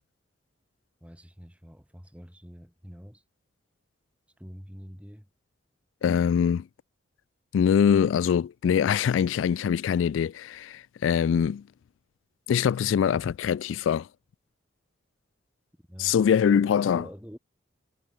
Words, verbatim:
Weiß ich nicht. Auf was wolltest du hinaus? Hast du irgendwie eine Idee? Ähm, nö, also, nee, eigentlich, eigentlich habe ich keine Idee. Ähm, ich glaube, dass jemand einfach kreativ war. Ja, So wie Harry Potter. also